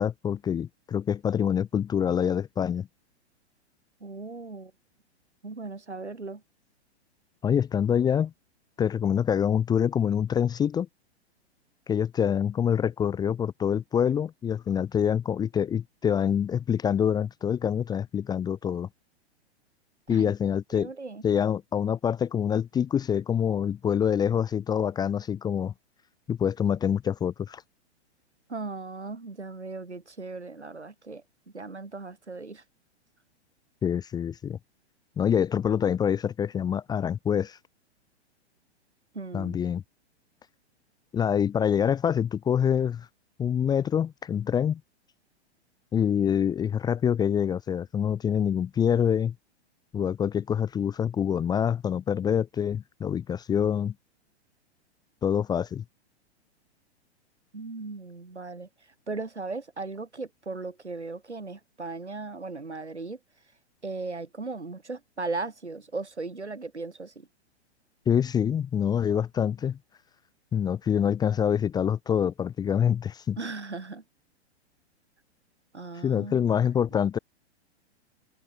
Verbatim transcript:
porque creo que es patrimonio cultural allá de España. Uh, muy bueno saberlo. Oye, estando allá, te recomiendo que hagas un tour como en un trencito, que ellos te dan como el recorrido por todo el pueblo y al final te llevan co- y te, y te van explicando durante todo el camino, te van explicando todo. Y Ay, al qué final te, chévere. te llevan a una parte como un altico y se ve como el pueblo de lejos, así todo bacano, así como, y puedes tomarte muchas fotos. Ah, ya veo qué chévere. La verdad es que ya me antojaste de ir. Sí, sí, sí. No, y hay otro pueblo también por ahí cerca que se llama Aranjuez, Mm, también. La, y para llegar es fácil, tú coges un metro, el tren, y es rápido que llega, o sea, eso no tiene ningún pierde. Igual cualquier cosa tú usas Google Maps para no perderte, la ubicación, todo fácil. mm, vale. Pero, ¿sabes? Algo que por lo que veo que en España, bueno, en Madrid, eh, hay como muchos palacios, o soy yo la que pienso así. Sí, sí, no, hay bastante. No, que yo no he alcanzado a visitarlos todos prácticamente, sino que el Ah, más importante